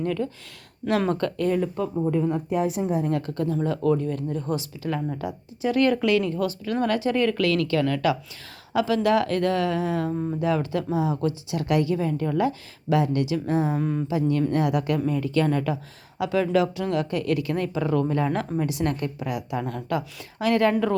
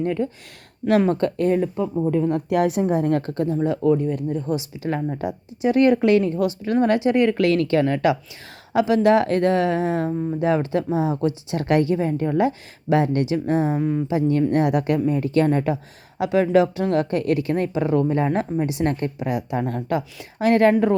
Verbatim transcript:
പിന്നൊരു നമുക്ക് എളുപ്പം ഓടി വന്ന് അത്യാവശ്യം കാര്യങ്ങൾക്കൊക്കെ നമ്മൾ ഓടി വരുന്നൊരു ഹോസ്പിറ്റലാണ് കേട്ടോ. ചെറിയൊരു ക്ലിനിക്ക്, ഹോസ്പിറ്റൽ എന്ന് പറഞ്ഞാൽ ചെറിയൊരു ക്ലിനിക്കാണ് കേട്ടോ. അപ്പോൾ എന്താ ഇത് ഇത് അവിടുത്തെ കൊച്ചു ചെറുക്കായിക്ക് വേണ്ടിയുള്ള ബാൻഡേജും പഞ്ഞിയും അതൊക്കെ മേടിക്കുകയാണ് കേട്ടോ. അപ്പോൾ ഡോക്ടറും ഒക്കെ ഇരിക്കുന്നത് ഇപ്പുറ റൂമിലാണ്, മെഡിസിനൊക്കെ ഇപ്പുറത്താണ് കേട്ടോ. അങ്ങനെ രണ്ട് റൂം